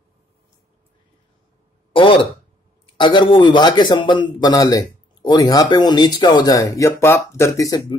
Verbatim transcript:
और अगर वो विवाह के संबंध बना ले और यहाँ पे वो नीच का हो जाए या पाप धरती से